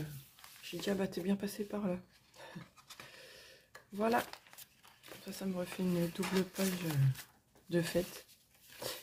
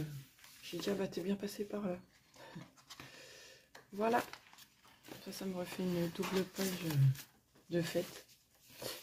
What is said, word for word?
J'ai dit, ah bah t'es bien passé par là. Voilà. Ça, ça me refait une double page de fête.